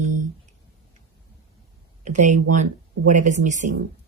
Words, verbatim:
they want whatever's missing